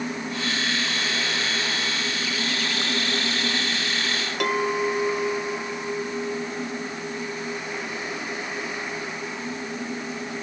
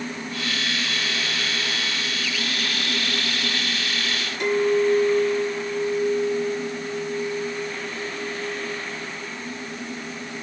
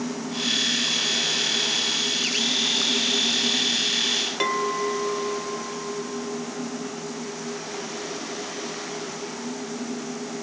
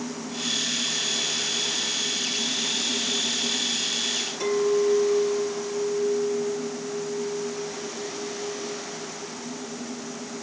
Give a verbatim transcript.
(no speech)